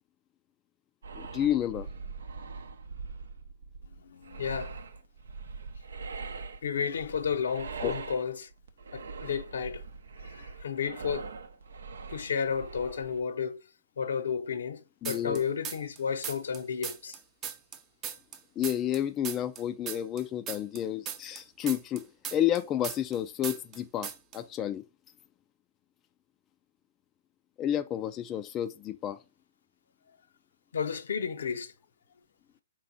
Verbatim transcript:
Do you remember? Yeah, we waiting for the long phone calls at late night and wait for to share our thoughts and what are, what are the opinions. But now Yeah, everything is voice notes and D Ms. yeah, yeah. Everything is now voice note, uh, voice note and D Ms. True, true. Earlier conversations felt deeper. Actually, earlier conversations felt deeper. Now the speed increased.